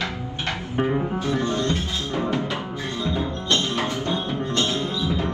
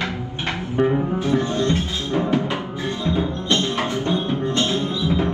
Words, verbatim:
(no speech)